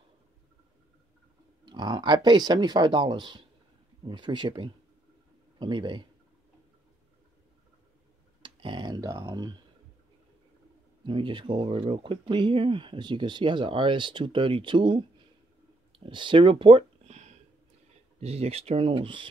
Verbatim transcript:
Uh, I pay seventy-five dollars with free shipping from eBay. And um, let me just go over it real quickly here. As you can see, it has an R S two thirty-two serial port. This is the external